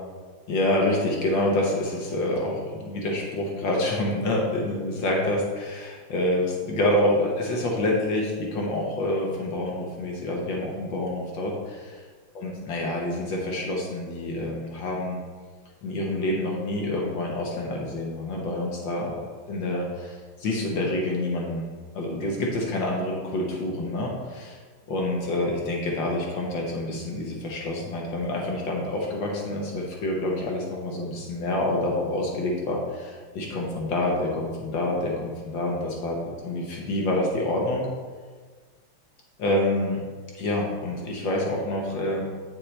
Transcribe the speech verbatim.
Ja, richtig, genau das ist es, äh, auch 'n Widerspruch grad schon, ne, den du gesagt hast. Äh, es gerade auch es ist auch ländlich, die kommen auch, äh, vom Bauernhof mäßig, also wir haben auch 'n Bauernhof dort. Und na ja, die sind sehr verschlossen, die, ähm, haben in ihrem Leben noch nie irgendwo einen Ausländer gesehen, so, ne? Bei uns da in der siehst du in der Regel niemanden. Also, es gibt jetzt keine anderen Kulturen, ne? Und, äh, ich denke, dadurch kommt halt so 'n bisschen diese Verschlossenheit, weil man einfach nicht damit aufgewachsen ist, weil früher, glaube ich, alles noch mal so 'n bisschen mehr auch darauf ausgelegt war: „Ich komme von da, der kommt von da, der kommt von da.“ Und das war irgendwie für die war das die Ordnung. Ähm, ja, und ich weiß auch noch, äh